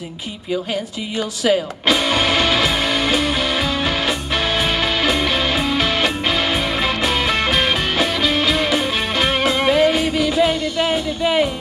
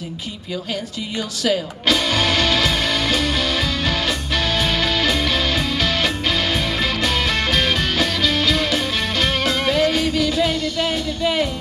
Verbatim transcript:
and keep your hands to yourself. Baby, baby, baby, baby.